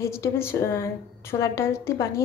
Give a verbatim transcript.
vegetable ছোলার ডালটি বানিয়ে